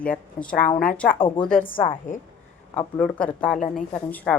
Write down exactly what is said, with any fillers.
श्रावणाच्या अगोदरचा आहे, अपलोड करता आलं नाही कारण श्राव